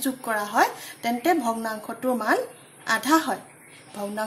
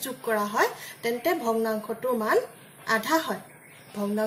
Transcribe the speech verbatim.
যোগ কৰা হয় তেন্তে ভগ্নাংশটোৰ মান আধা হয়। ভগ্নাংশ